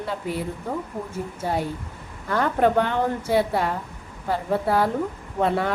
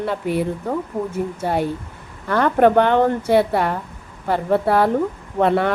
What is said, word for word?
అన్న పేరుతో పూజించాయి. ఆ ప్రభావం చేత పర్వతాలు, వనాలు